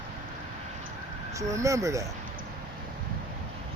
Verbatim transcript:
So remember that.